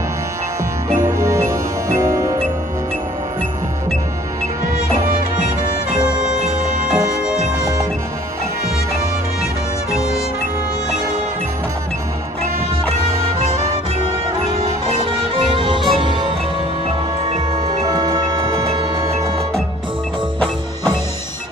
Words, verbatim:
(no speech)